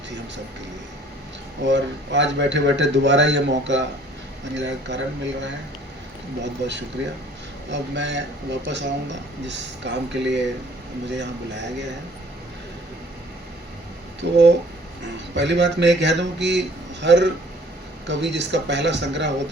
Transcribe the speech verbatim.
थी हम सब के लिए। और आज बैठे बैठे दोबारा ये मौका अनिला के कारण मिल रहा है, तो बहुत बहुत शुक्रिया। अब मैं वापस आऊँगा जिस काम के लिए मुझे यहाँ बुलाया गया है। तो पहली बात मैं ये कह दूँ कि हर कवि जिसका पहला संग्रह होता